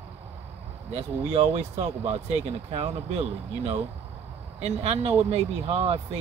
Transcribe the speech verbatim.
That's what we always talk about, taking accountability, you know. And I know it may be hard for